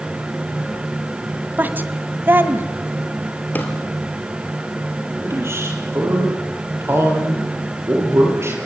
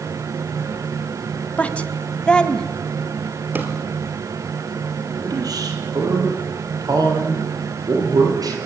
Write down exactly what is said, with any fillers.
But then... It's fun, fun, or works.